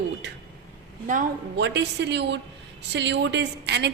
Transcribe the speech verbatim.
Now what is solute? Solute is anything